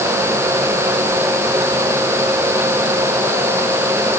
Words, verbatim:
(no speech)